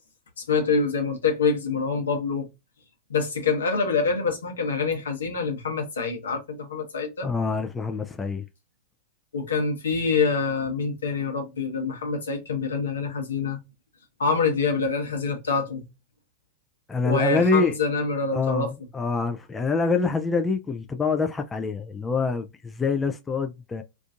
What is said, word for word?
سمعت زي ما قلت لك ويجز، مروان بابلو. بس كان اغلب الاغاني اللي بسمعها كان اغاني حزينه لمحمد سعيد. عارف انت محمد سعيد ده؟ اه، عارف محمد سعيد. وكان في آه، مين تاني يا ربي غير محمد سعيد كان بيغني اغاني حزينه؟ عمرو دياب الاغاني الحزينه بتاعته. انا الاغاني، وحمزه نمره لو اه تعرفه. اه عارف، يعني انا الاغاني الحزينه دي كنت بقعد اضحك عليها، اللي هو ازاي ناس تقعد